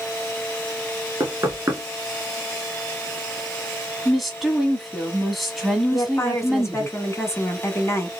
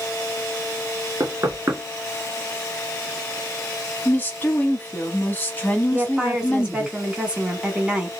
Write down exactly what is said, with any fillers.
Mister Wingfield most strenuously recommended... He had fires in his bedroom and dressing room every night.